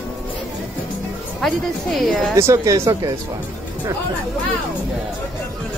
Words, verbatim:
How did they say? Uh... It's okay, it's okay, it's fine. Oh, like, wow. Yeah.